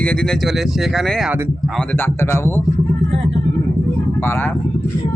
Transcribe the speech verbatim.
দিনে দিনে চলে এসছে এখানে আমাদের আমাদের ডাক্তারবাবু পাড়ার